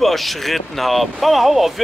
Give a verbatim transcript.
überschritten haben. Mama, hau auf.